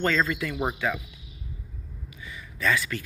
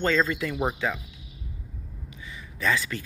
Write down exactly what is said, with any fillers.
the way everything worked out. That's because